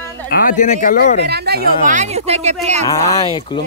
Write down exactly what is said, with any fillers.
Ah, tiene calor. Esperando a Giovanni, ¿usted qué piensa? Ah, el club.